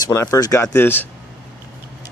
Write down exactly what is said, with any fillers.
When I first got this,